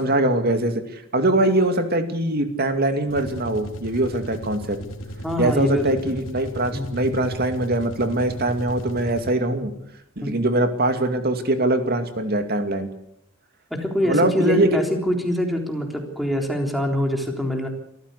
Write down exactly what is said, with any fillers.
समझाएगा वो कैसे से। अब देखो भाई ये हो सकता है कि टाइमलाइन ही मर्ज ना हो, ये भी हो सकता है कॉन्सेप्ट। हाँ ऐसा हाँ, हो ये भी सकता है कि नई ब्रांच नई ब्रांच लाइन में जाए, मतलब मैं इस टाइम में आऊँ तो मैं ऐसा ही रहूँ, लेकिन जो मेरा पास्ट वर्जन है तो उसकी एक अलग ब्रांच बन जाए टाइमलाइन। अच्छा, कोई ऐसी मतलब चीज़ है, यही है कि ऐसी कोई चीज़ है जो तुम मतलब कोई ऐसा इंसान हो जिससे तुम मिलना